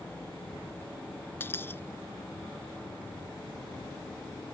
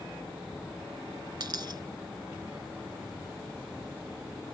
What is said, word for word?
(no speech)